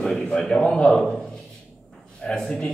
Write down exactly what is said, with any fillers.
তৈরি হয়, যেমন ধরো অ্যাসিটিক